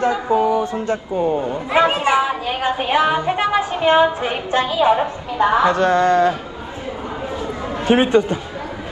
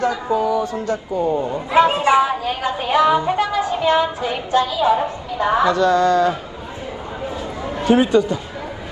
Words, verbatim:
손잡고 손잡고. 감사합니다. 안녕히 가세요. 퇴장하시면 제 입장이 어렵습니다. 가자. 재밌었다.